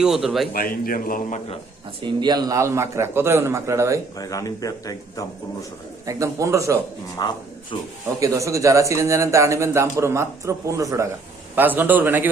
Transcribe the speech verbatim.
কি ওদের ভাই? ভাই ইন্ডিয়ান লাল মাকড়া। আচ্ছা ইন্ডিয়ান লাল মাকড়া কত টাকা মাকড়াটা ভাই? ভাই রানিং পেয়ারটা একদম পনেরোশো টাকা। একদম পনেরোশো মাত্র। ওকে দর্শক যারা ছিলেন জানেন তারা নেবেন, দাম পুরো মাত্র পনেরোশো টাকা। পাঁচ ঘন্টা উঠবে নাকি?